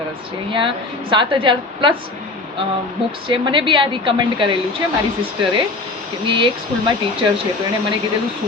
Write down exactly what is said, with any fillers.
સરસ છે. અહીંયા સાત હજાર પ્લસ બુક્સ છે. મને બી આ રિકમેન્ડ કરેલું છે મારી સિસ્ટરે, કે એક સ્કૂલમાં ટીચર છે તો એણે મને કીધેલું